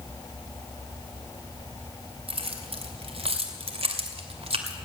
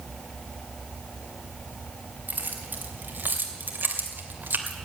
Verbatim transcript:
(no speech)